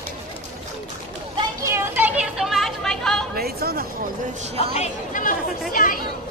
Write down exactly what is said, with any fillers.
Thank you, thank you so much, Michael。 梅真的好热香。OK， 那么下一。